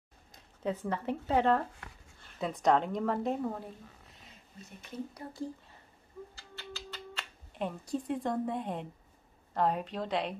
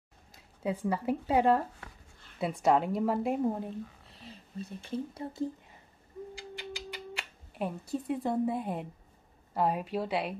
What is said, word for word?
There's nothing better than starting your Monday morning with a clean doggy and kisses on the head. I hope your day